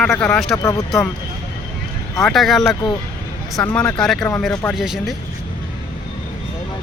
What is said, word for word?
కర్ణాటక రాష్ట్ర ప్రభుత్వం ఆటగాళ్లకు సన్మాన కార్యక్రమం ఏర్పాటు చేసింది.